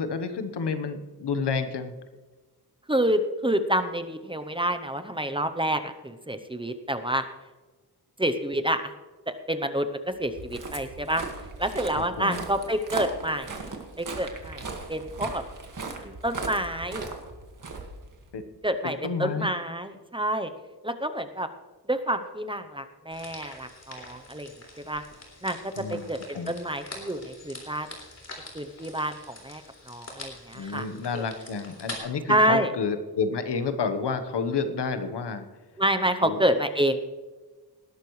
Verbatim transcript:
เกิดอะไรขึ้นทำไมมันรุนแรงจังคือคือจำใน detail ไม่ได้นะว่าทำไมรอบแรกอะถึงเสียชีวิตแต่ว่าเสียชีวิตอะแต่เป็นมนุษย์มันก็เสียชีวิตไปใช่เปล่าแล้วเสร็จแล้วอะนางก็ไปเกิดใหม่ไปเกิดใหม่เป็นพวกแบบต้นไม้เป็นเกิดใหม่เป็เป็นต้นไม้นต้นไม้ใช่แล้วก็เหมือนแบบด้วยความที่นางรักแม่รักน้องอะไรอย่างงี้ใช่เปล่านางก็จะไปเกิดเป็นต้นไม้ที่อยู่ในพื้นบ้านในพื้นที่บ้านของแม่กับน้องอะไรอย่างเงี้ยค่ะอืมน่ารักจังอันอันนี้ใชคือเขาเกิ่ดเกิดมาเองหรือเปล่าหรือว่าเขาเลือกได้หรือว่าไม่ๆเขาเกิดมาเอง